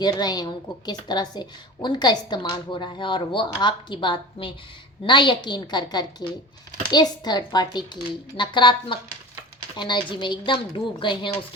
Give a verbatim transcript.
गिर रहे हैं उनको किस तरह से उनका इस्तेमाल हो रहा है, और वो आपकी बात में ना यकीन कर कर के इस थर्ड पार्टी की नकारात्मक एनर्जी में एकदम डूब गए हैं। उसके